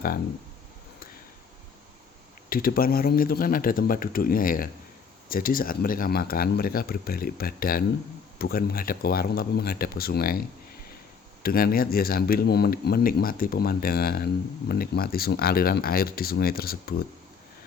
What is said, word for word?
Kan di depan warung itu kan ada tempat duduknya ya. Jadi saat mereka makan, mereka berbalik badan, bukan menghadap ke warung tapi menghadap ke sungai. Dengan niat ya sambil menikmati pemandangan, menikmati aliran air di sungai tersebut.